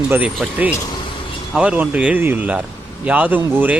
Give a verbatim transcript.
என்பதை பற்றி அவர் ஒன்று எழுதியுள்ளார். யாதும் ஊரே